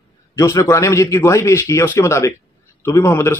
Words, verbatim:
जो उसने कुरान मजीद की गवाही पेश की है उसके मुताबिक, तो भी मोहम्मद